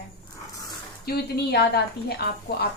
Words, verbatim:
क्यों इतनी याद आती है आपको, आप